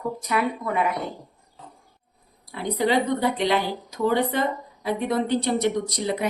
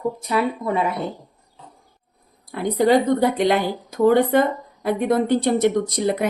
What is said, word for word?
खूप छान होणार आहे. आणि सगळं दूध घातलेलं आहे. थोडंसं अगदी दोन तीन चमचे दूध शिल्लक राहील.